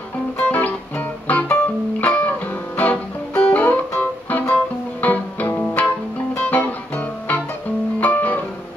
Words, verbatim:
(no speech)